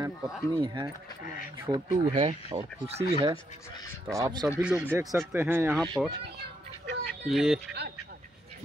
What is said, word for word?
पत्नी है, छोटू है और खुशी है। तो आप सभी लोग देख सकते हैं यहाँ पर ये